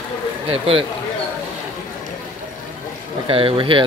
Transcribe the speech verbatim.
Okay, put it. Okay, we're here.